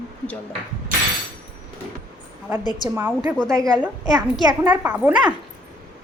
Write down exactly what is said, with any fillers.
জল দাও। আবার দেখছে মা উঠে কোথায় গেল। এ আমি কি এখন আর পাবো না?